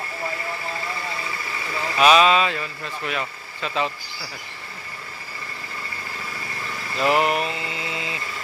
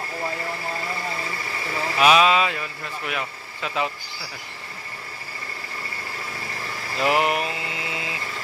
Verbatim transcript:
Ah, yun, yes, kuya. Shout out. Yung